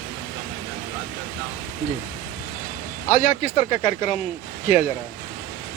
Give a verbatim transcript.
उनका मैं धन्यवाद करता हूँ जी। आज यहाँ किस तरह का कार्यक्रम किया जा रहा है?